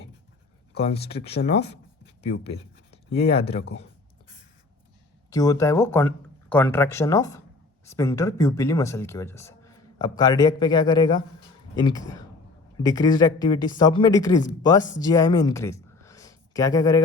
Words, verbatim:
Constriction of प्यूपिल, ये याद रखो। क्यों होता है वो? कॉन्ट्रैक्शन ऑफ स्फिंक्टर प्यूपिली मसल की वजह से। अब कार्डियक पे क्या करेगा? इन डिक्रीज एक्टिविटी, सब में डिक्रीज, बस जीआई में इंक्रीज। क्या क्या करेगा?